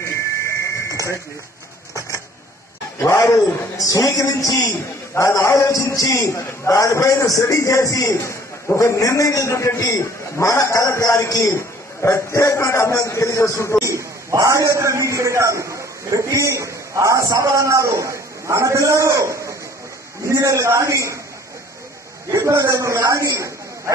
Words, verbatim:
వారు స్వీకరించి దాన్ని ఆలోచించి దానిపైన స్టడీ చేసి ఒక నిర్ణయించినటువంటి మన కలెక్టర్ గారికి ప్రత్యేకమైన అభినందన తెలియజేసుకుంటూ బాధ్యతలు మీటింగ్ పెట్టారు. పెట్టి ఆ సభలు అన్నారు, మన పిల్లలు ఇంజనీర్లు కానీ, డిప్లొమా కానీ